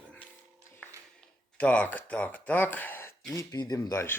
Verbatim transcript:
Так, так, так. І підемо далі.